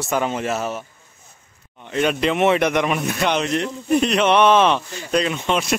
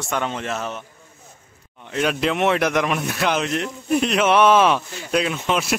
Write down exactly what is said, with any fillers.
सारा मजा हवा एटा डेमो एटा तार माने देखा होजी हां एक नंबर